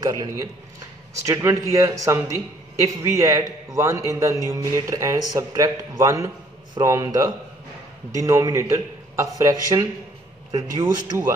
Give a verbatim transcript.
कर लेनी है। स्टेटमेंट की है सम दी, if we add one in the numerator and subtract one from the denominator, a fraction reduce to one.